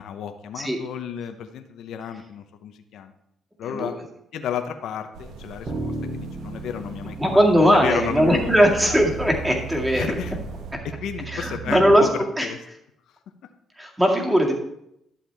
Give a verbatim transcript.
o Sì. chiamato il presidente dell'Iran, che non so come si chiami, bla bla bla, Comunque sì. e dall'altra parte c'è la risposta che dice: "Non è vero, non mi ha mai Ma chiamato, quando non è mai? vero, non Non è assolutamente vero. E quindi forse è Ma non anche lo un po' per asco questo. Ma figurati.